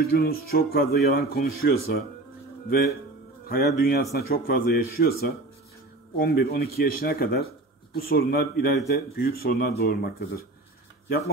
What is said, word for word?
çocuğunuz çok fazla yalan konuşuyorsa ve hayal dünyasına çok fazla yaşıyorsa on bir on iki yaşına kadar bu sorunlar ileride büyük sorunlar doğurmaktadır. Yapma